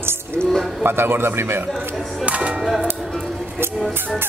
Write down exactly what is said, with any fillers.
Pata gorda primero.